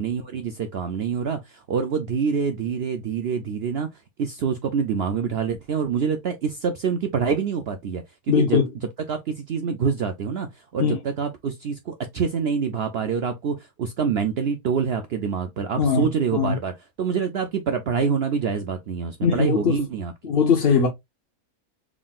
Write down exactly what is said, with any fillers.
नहीं हो रही, जिससे काम नहीं हो रहा, और वो धीरे धीरे धीरे धीरे ना इस सोच को अपने दिमाग में बिठा लेते हैं। और मुझे लगता है इस सब से उनकी पढ़ाई भी नहीं हो पाती है, क्योंकि बिल्कुल। जब जब तक आप किसी चीज़ में घुस जाते हो ना, और जब हम्म। तक आप उस चीज़ को अच्छे से नहीं निभा पा रहे हो, और आपको उसका मेंटली टोल है आपके दिमाग पर, आप हाँ सोच रहे हो बार हाँ। बार, तो मुझे लगता है आपकी पढ़- पढ़ाई होना भी जायज़ बात नहीं है, उसमें नहीं पढ़ाई वो तो होगी ही नहीं आपकी। वो तो सही बात।